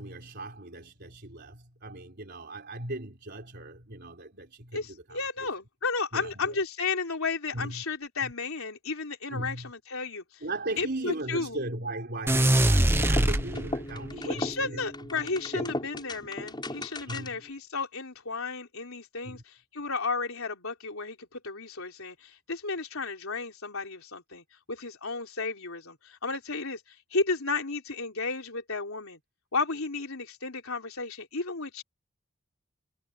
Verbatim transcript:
me or shocked me that she that she left. I mean, you know, I, I didn't judge her, you know, that, that she couldn't do the conversation. Yeah, no, no, no. I'm know, I'm but, just saying in the way that I'm sure that that man, even the interaction, I'm gonna tell you. And I think he even you, understood why why he, he shouldn't have, bro. He shouldn't have been there, man. He shouldn't have been there. If he's so entwined in these things, he would have already had a bucket where he could put the resource in. This man is trying to drain somebody of something with his own saviorism. I'm gonna tell you this: he does not need to engage with that woman. Why would he need an extended conversation, even with